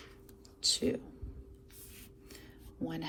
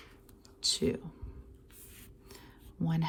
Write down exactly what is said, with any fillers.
two, one